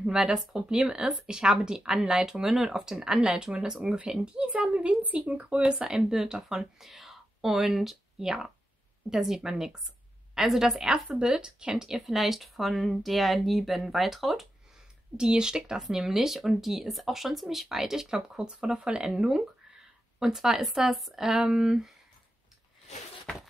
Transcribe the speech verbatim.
Weil das Problem ist, ich habe die Anleitungen und auf den Anleitungen ist ungefähr in dieser winzigen Größe ein Bild davon. Und ja, da sieht man nichts. Also das erste Bild kennt ihr vielleicht von der lieben Waltraud. Die stickt das nämlich und die ist auch schon ziemlich weit, ich glaube kurz vor der Vollendung. Und zwar ist das, ähm,